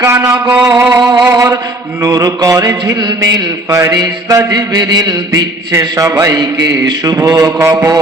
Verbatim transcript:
কানগর নূর করে ঝিলমিল ফেরেশতা জিবরিল দিচ্ছে সবাইকে শুভ খবর।